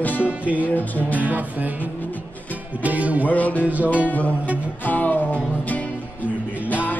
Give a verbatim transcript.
Disappear to nothing. The day the world is over, all will be light.